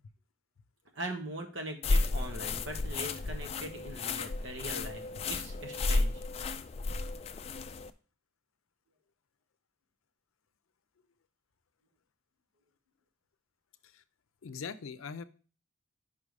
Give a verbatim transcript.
are more connected online but less connected in real real life. It's strange. Exactly. I have